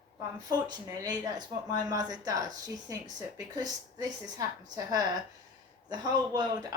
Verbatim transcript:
But unfortunately, that's what my mother does. She thinks that because this has happened to her, the whole world